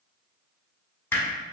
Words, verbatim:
(no speech)